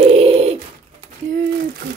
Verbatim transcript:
Good.